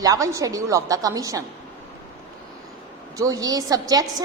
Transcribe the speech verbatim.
Eleven schedule of the commission. जो ये subjects